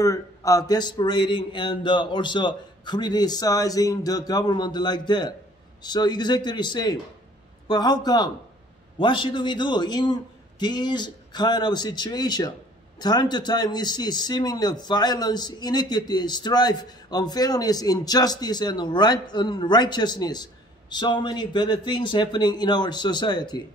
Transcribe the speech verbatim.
uh, desperating and uh, also criticizing the government like that. So exactly same. But how come? What should we do in this kind of situation? Time to time we see seemingly violence, iniquity, strife, unfairness, injustice, and right, unrighteousness. So many bad things happening in our society.